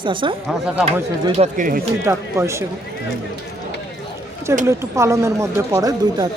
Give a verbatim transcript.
চাচা হ্যাঁ চাচা হয়েছে দুই দাঁত করে হয়েছে দুই দাঁত পয়সা যেগুলো একটু পালনের মধ্যে পড়ে দুই দাঁত